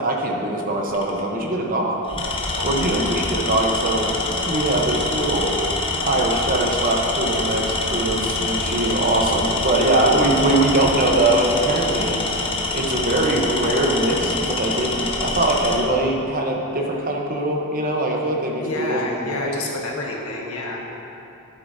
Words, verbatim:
I can't do this by myself. Like, we should get a dog. Or, you know, we should get a dog. So we have this little Irish setter slash poodle mix, and she is awesome. But yeah, we, we, we don't know though. Apparently, it's a very rare mix. But I think I thought like everybody had a different kind of poodle. You know, like I feel like they mix. Yeah, yeah, just with everything.